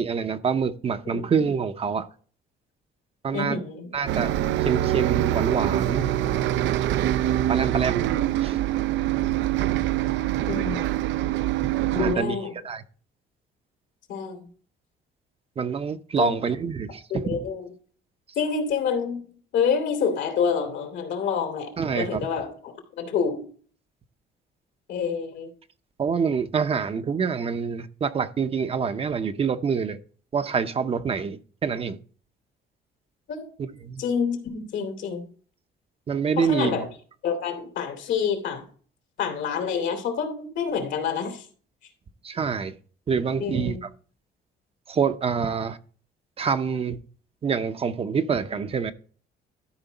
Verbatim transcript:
อะไรนะปลาหมึกหมักน้ำผึ้งของเขาอ่ะก็น่าน่าจะเค็มๆหวานๆปลาแรมปลาแรมอาจจะดีก็ได้ใช่มันต้องลองไปเรื่อยจริงจริงจริงมันมันไม่มีสูตรตายตัวหรอกเนาะมันต้องลองแหละใช่มันคถึงรับจะแบบมันถูกเออเพราะว่ามันอาหารทุกอย่างมันหลักๆจริงๆอร่อยไม่อร่อยอยู่ที่รสมือเลยว่าใครชอบรสไหนแค่นั้นเองจริงจริงจริงจริงมันไม่เพได้ราะขมีนาดแบบเดียวกันต่างที่ต่างต่างร้านอะไรเงี้ยเขาก็ไม่เหมือนกันแล้วนะใช่หรือบางทีแบบ อืมโคนอ่าทำอย่างของผมที่เปิดกันใช่ไหม